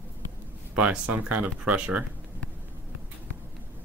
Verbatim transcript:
by some kind of pressure.